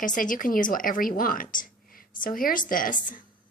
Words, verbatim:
Like I said, you can use whatever you want. So here's this.